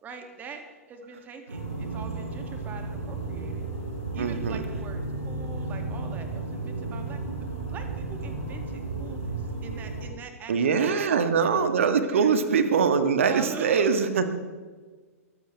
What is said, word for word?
right? That has been taken. It's all been gentrified and appropriated. Even like the word cool, like all that, it was invented by black black people invented coolness in that in that aspect. Yeah, no, they're the coolest people in the United States. Absolutely.